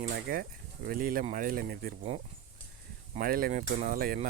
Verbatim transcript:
வெளியில் மழையில் நிறுத்தியிருப்போம். மழையில் நிறுத்தினால என்ன